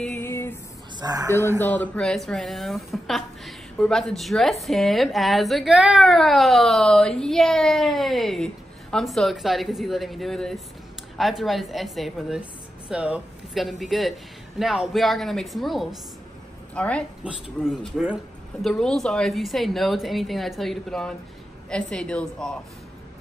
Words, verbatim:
Dylan's all depressed right now. We're about to dress him as a girl. Yay! I'm so excited because he's letting me do this. I have to write his essay for this, so it's gonna be good. Now, we are gonna make some rules. All right? What's the rules, girl? The rules are if you say no to anything that I tell you to put on, essay deals off.